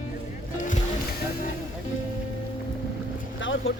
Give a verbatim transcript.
Dapat